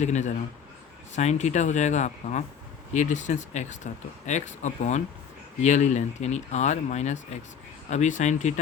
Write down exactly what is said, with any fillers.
लिखने जा रहा हूँ, साइन थीटा हो जाएगा आपका, ये डिस्टेंस एक्स था तो एक्स अपॉन ये वाली लेंथ यानी आर माइनस एक्स। अभी साइन थीटा